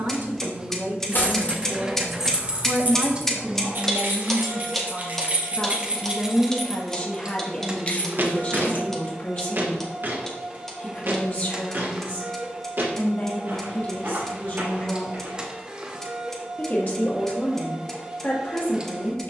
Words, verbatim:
might have been a great moment for her, or it might have been a lonely time, but only because she had the energy with which she was able to proceed. He closed her eyes, and then Peter's vision dropped. Here's the old woman, but presently